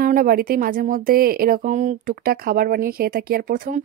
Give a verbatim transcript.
আমরা বাড়িতেই মাঝে মধ্যে এরকম টুকটাক খাবার বানিয়ে খেয়ে থাকি। আর প্রথম